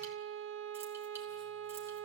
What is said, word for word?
(no speech)